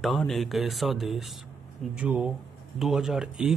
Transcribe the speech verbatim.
भूटान एक ऐसा देश जो दो हज़ार एक